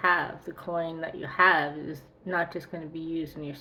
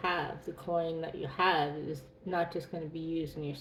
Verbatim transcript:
have, the coin that you have, is not just going to be used in your